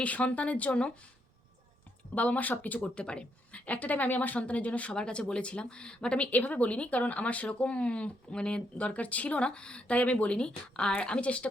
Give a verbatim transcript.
এই সন্তানের জন্য বাবা মা সব কিছু করতে পারে। একটা টাইম আমি আমার সন্তানের জন্য সবার কাছে বলেছিলাম, বাট আমি এভাবে বলিনি, কারণ আমার সেরকম মানে দরকার ছিল না, তাই আমি বলিনি। আর আমি চেষ্টা